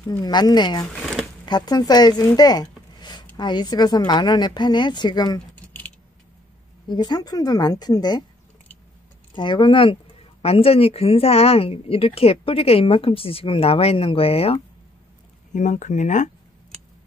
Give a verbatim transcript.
음, 맞네요. 같은 사이즈인데 아, 이 집에선 만원에 파네. 지금 이게 상품도 많던데. 자, 이거는 완전히 근상 이렇게 뿌리가 이만큼씩 지금 나와 있는 거예요. 이만큼이나.